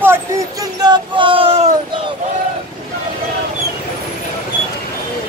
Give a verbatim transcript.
Party जिंदाबाद।